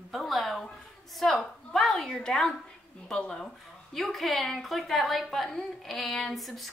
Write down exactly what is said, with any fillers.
below. So while you're down below, you can click that like button and subscribe.